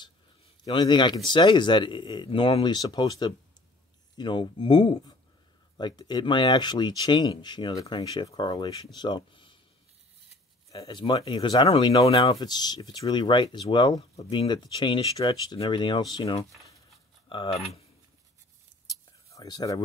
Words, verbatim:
The only thing I can say is that it, it normally is supposed to, you know, move. Like, it might actually change, you know, the crankshaft correlation. So, as much, because I don't really know now if it's if it's really right as well, but being that the chain is stretched and everything else, you know, um, like I said, I